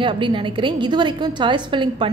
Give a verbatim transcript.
அப்படின்னு நினைக்கிறேன். இது வரைக்கும் சாய்ஸ் ஃபில்லிங் பண்ணி